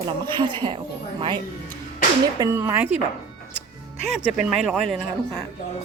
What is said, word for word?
สลับมะค่าแท้โอ้โหไม้ที่นี่เป็นไม้ที่แบบแทบจะเป็นไม้ร้อยเลยนะคะลูกค้า